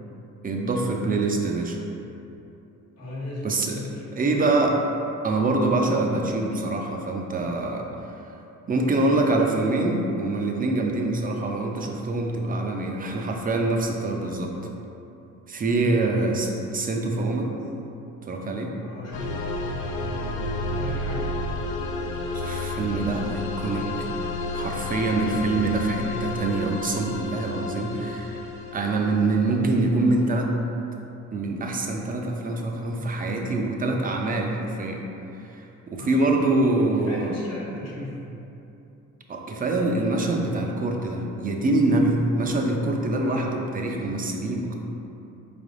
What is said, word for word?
يتضاف في البلاي ليست يا باشا. بس ايه بقى، انا برضه بعشق الباتشينو بصراحة. فانت ممكن اقول لك على فيلمين هما الاتنين جامدين بصراحة، لو انت شفتهم تبقى عالمي. احنا حرفيا نفس الطيب بالظبط. في سنتو فروم، اتفرجت عليه؟ اه شفته. الفيلم ده ايكونيك حرفيا. الفيلم ده في حتة تانية اقسم بالله العظيم. انا من ممكن يكون من تلات من احسن ثلاث افلام اتفرجت عليهم في حياتي، وثلاث اعمال حرفيا. وفي برضه كفايه مشهد الباتشينو فيه. آه، كفايه المشهد بتاع الكورت ده، يا دين النبي، مشهد الكورت ده لوحده بتاريخ الممثلين.